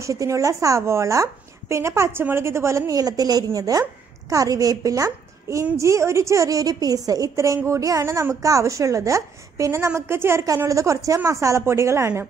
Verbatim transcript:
ആവശ്യത്തിനുള്ള സവോള, പിന്നെ പച്ചമുളക് ഇതുപോലെ നീളത്തിലരിഞ്ഞത്, കറിവേപ്പില, ഇഞ്ചി ഒരു ചെറിയൊരു പീസ്, ഇത്രയും കൂടിയാണ് നമുക്ക് ആവശ്യമുള്ളത്. പിന്നെ നമുക്ക് ചേർക്കാനുള്ളത് കുറച്ച് മസാലപ്പൊടികളാണ്.